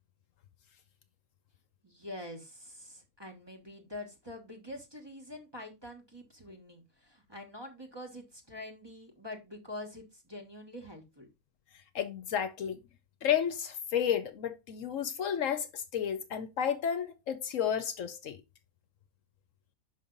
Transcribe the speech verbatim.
Yes, and maybe that's the biggest reason Python keeps winning. And not because it's trendy, but because it's genuinely helpful. Exactly. Trends fade, but usefulness stays, and Python, it's yours to stay.